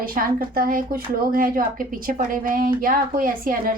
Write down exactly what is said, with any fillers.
परेशान करता है। कुछ लोग हैं जो आपके पीछे पड़े हुए हैं या कोई ऐसी एनर्जी